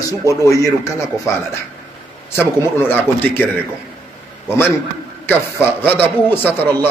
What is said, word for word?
suɓo ɗo yeru kala ko faalaɗa sabu ko moɗunoɗa kon tekkere ko wa man kaffa ghadabuhu satara Allah